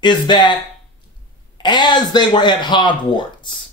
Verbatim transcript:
is that as they were at Hogwarts,